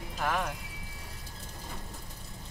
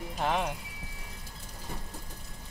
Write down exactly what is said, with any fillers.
ค่ะ